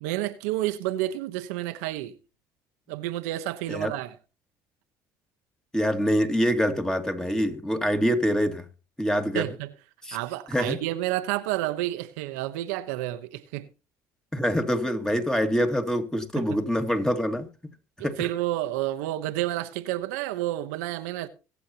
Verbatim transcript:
मैंने क्यों इस बंदे की वजह से मैंने खाई, अभी मुझे ऐसा फील हो रहा यार, है। यार नहीं, ये गलत बात है भाई, वो आइडिया तेरा ही था, याद कर। अब आइडिया मेरा था, पर अभी अभी क्या कर रहे हैं अभी। तो फिर भाई, तो आइडिया था तो कुछ तो भुगतना पड़ना था ना। फिर वो वो गधे वाला स्टिकर बताया, वो बनाया मैंने,